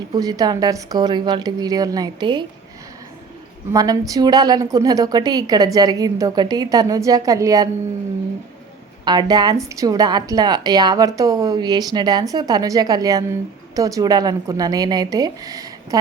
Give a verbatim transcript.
పూజిత under score ఇవాళ వీడియోలను అయితే మనం చూడాలనుకున్నది ఒకటి, ఇక్కడ జరిగింది ఒకటి. తనుజ కళ్యాణ్ ఆ డ్యాన్స్ చూడ అట్లా యావర్తో వేసిన డ్యాన్స్ తనుజ కళ్యాణ్తో చూడాలనుకున్నా నేనైతే.